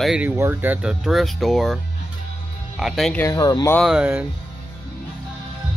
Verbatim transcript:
Lady worked at the thrift store. I think in her mind,